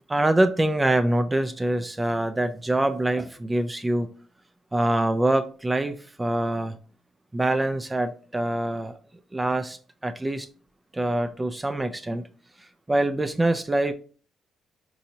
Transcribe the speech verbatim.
Another thing I have noticed is uh, that job life gives you uh, work life uh, balance at uh, last at least uh, to some extent, while business life